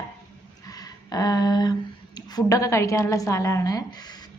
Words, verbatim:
ഫുഡൊക്കെ കഴിക്കാനുള്ള സ്ഥലമാണ്.